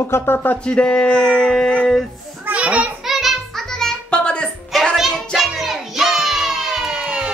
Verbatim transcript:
この方たちでーす。はい、パパです。